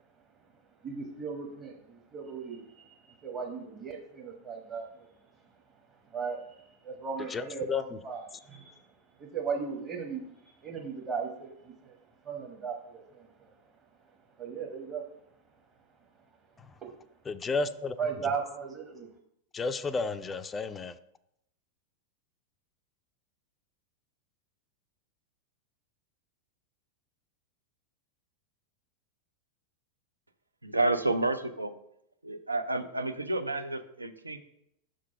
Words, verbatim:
You can still repent. You can still believe. He said, while you were yet sinners, Christ died for you. Right? That's The Romans just ten, four, and five. He said, while you was enemies, enemies of God, he said, he said, son of God for your sins. So yeah, there you go. The just for the Christ died unjust. for us literally. Just for the unjust. Amen. God is so merciful. I, I, I mean, could you imagine if, if King